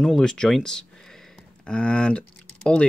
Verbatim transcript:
no loose joints, and all the